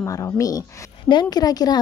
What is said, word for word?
Maromi. Dan kira-kira